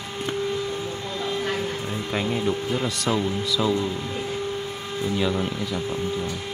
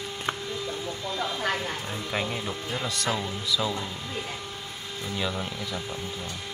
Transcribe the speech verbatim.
Đấy, cánh này đục rất là sâu, sâu nhiều hơn những cái sản phẩm thường.